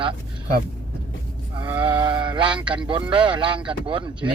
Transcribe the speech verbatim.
ครับล่างกันบนเด้อล่างกันบน